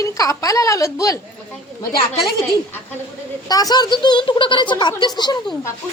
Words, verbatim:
कापायला लावलं बोल म्हणजे आखायला किती तासावर तू तुकडं करायचं कापतेस कशाला तू